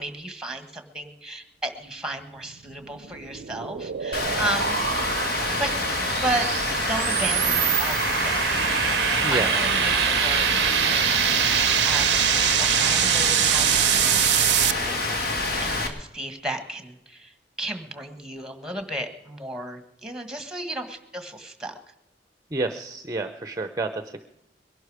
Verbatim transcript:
maybe you find something that you find more suitable for yourself. Um, but but don't abandon it altogether. Find Yeah. a way to make it work, and um, or find a way to how you can and, and see if that can can bring you a little bit more, you know, just so you don't feel so stuck. Yes. Yeah, for sure. God, that's a